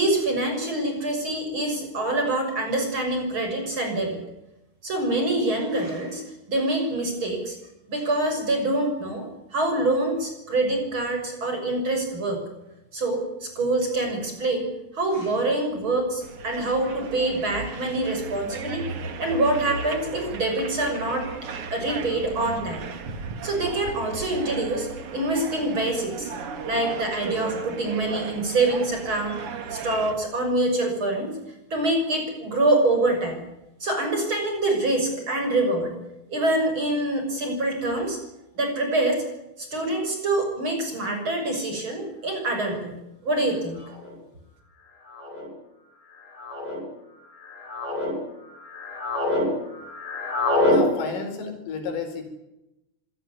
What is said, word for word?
Is financial literacy is all about understanding credits and debit. So many young adults they make mistakes because they don't know how loans, credit cards or interest work. So schools can explain how borrowing works and how to pay back money responsibly and what happens if debits are not repaid on time. So they can also introduce investing basics like the idea of putting money in savings account, stocks or mutual funds to make it grow over time. So understanding the risk and reward even in simple terms that prepares students to make smarter decisions in adulthood. What do you think? Yeah, financial literacy